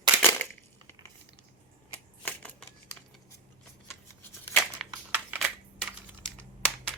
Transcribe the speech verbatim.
(no speech)